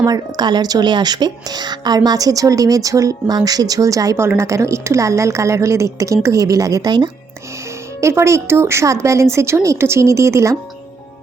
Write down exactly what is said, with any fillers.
আমার কালার চলে আসবে। আর মাছের ঝোল, ডিমের ঝোল, মাংসের ঝোল যাই বলো না কেন একটু লাল লাল কালার হলে দেখতে কিন্তু হেভি লাগে, তাই না? এরপরে একটু স্বাদ ব্যালেন্সের জন্য একটু চিনি দিয়ে দিলাম।